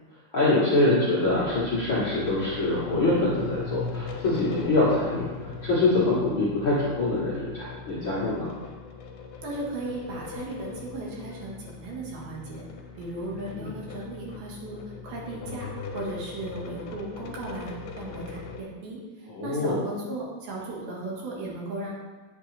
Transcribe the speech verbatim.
哎，有些人觉得啊，社区善事都是活跃分子在做，自己没必要参与。社区怎么鼓励不太主动的人也参也加入呢？那就可以把参与的机会拆成简单的小环节，比如轮流的整理快速快递架，或者是维护公告栏，让门槛变低。那小哦，合作、小组的合作也能够让